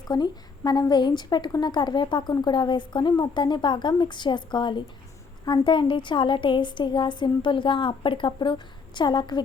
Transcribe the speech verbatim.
వేసుకొని మనం వేయించి పెట్టుకున్న కరివేపాకును కూడా వేసుకొని మొత్తాన్ని బాగా మిక్స్ చేసుకోవాలి. అంతే అండి, చాలా టేస్టీగా సింపుల్గా అప్పటికప్పుడు చాలా క్విక్